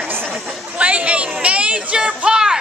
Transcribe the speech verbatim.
play a major part.